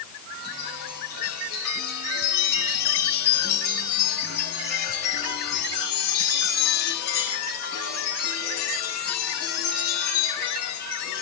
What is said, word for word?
(no speech)